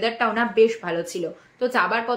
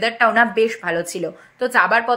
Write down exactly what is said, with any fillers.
ওয়েদারটা ওনার বেশ ভালো ছিল। তো যাবার পথে